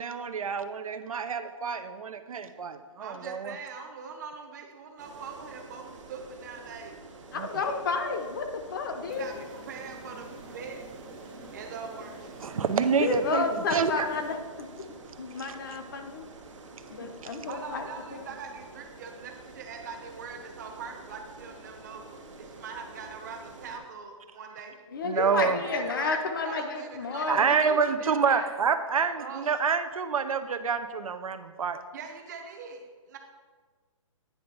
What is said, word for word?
That one, y'all, one that might have to fight and one that can't fight. I don't I'm just know saying, I don't, I don't know them bitches. I don't know folks here, folks stupid nowadays. I'm gonna fight. What the fuck, dude? You gotta be prepared for the best and the worst. You need to go talk about my non-funny. But I'm gonna fight. I gotta get strict. Let's just act like this word is so perfect. Like you still never know. This might have got around the council one day. Yeah, no. I ain't really too much. I, I, ain't, no, I ain't too much. Never just got into no random fight. Yeah, you just did.